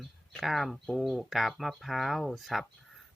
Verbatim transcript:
ก้ามปูกาบมะพร้าวสับ